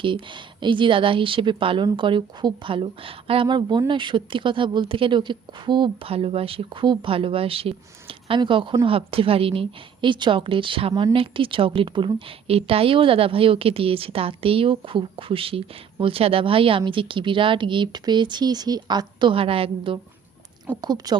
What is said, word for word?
দাদাকে এই যে দাদা হিসেবে পালন করে, খুব ভালো। আর আমার বোন না সত্যি কথা বলতে গেলে ওকে খুব ভালোবাসে, খুব ভালোবাসে। আমি কখনো ভাবতে পারিনি এই চকলেট, সামান্য একটি চকলেট বলুন, এটাই ও দাদাভাই ওকে দিয়েছে, তাতেই ও খুব খুশি। বলছে দাদাভাই আমি যে কি বিরাট গিফট পেয়েছি, সেই আত্মহারা একদম। ও খুব